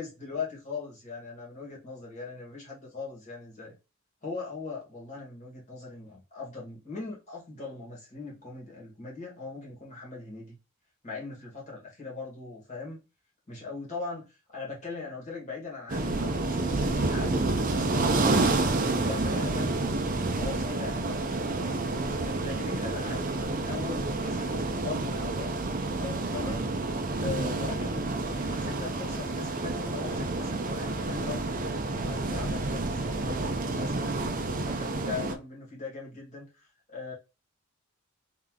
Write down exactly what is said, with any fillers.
دلوقتي خالص يعني أنا من وجهة نظري يعني إن ما فيش حد خالص يعني زيه. هو هو والله من وجهة نظري إنه أفضل من أفضل ممثلين الكوميديا الكوميديا هو ممكن يكون محمد هنيدي، مع إنه في الفترة الأخيرة برضه فاهم مش قوي طبعا. أنا بتكلم أنا قلت لك بعيدا عن منه في ده جامد جدا.